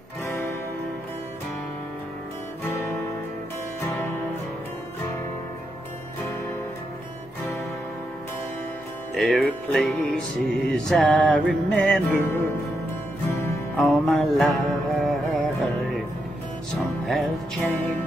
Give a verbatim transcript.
There are places I remember all my life, some have changed.